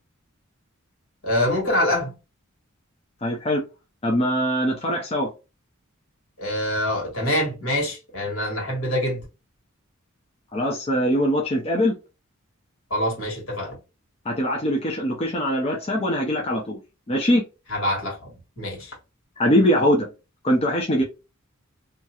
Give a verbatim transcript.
آه، ممكن على القهوة. طيب حلو. طب ما نتفرج سوا. آه، تمام ماشي، يعني انا أنا احب ده جدا. خلاص، آه، يوم الماتش نتقابل. خلاص ماشي اتفقنا. هتبعت لي لوكيشن لوكيشن على الواتساب وانا هاجي لك على طول، ماشي؟ هبعت لك حاضر. ماشي. حبيبي يا هدى، كنت وحشني جدا.